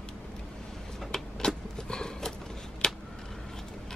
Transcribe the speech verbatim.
(no speech)